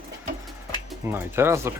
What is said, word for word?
No i teraz dopiero